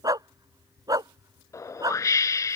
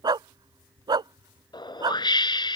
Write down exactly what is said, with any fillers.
(no speech)